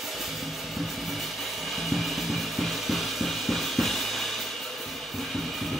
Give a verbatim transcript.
(no speech)